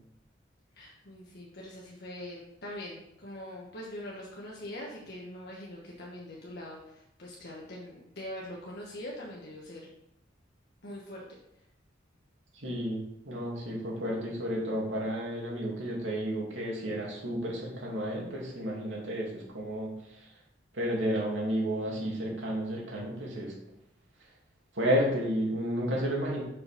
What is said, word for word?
Uy, sí, pero eso sí fue también como, pues yo no los conocía, así que me imagino que también de tu lado, pues claro, ten- de haberlo conocido también debió ser muy fuerte. Sí, no, sí fue fuerte y sobre todo para el amigo que yo te digo que si era súper cercano a él, pues imagínate eso, es como perder a un amigo así cercano, cercano, pues es fuerte y nunca se lo imaginé.